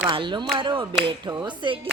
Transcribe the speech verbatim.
વાલ મારો બેઠો છે